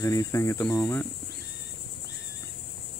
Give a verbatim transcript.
anything at the moment.